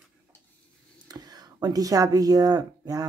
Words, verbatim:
Und ich habe hier, ja,